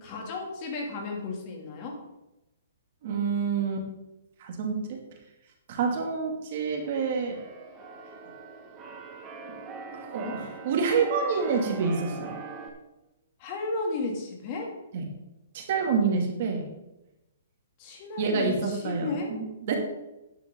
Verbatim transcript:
가정집에 가면 볼 수 있나요? 음, 가정집? 가정집에 어, 우리 할머니네 집에 있었어요. 할머니네 집에? 네. 친할머니네 집에 친할머니 얘가 있었어요. 집에? 네?